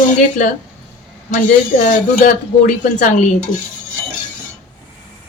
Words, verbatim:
घेतलं म्हणजे दुधात गोडी पण चांगली येते.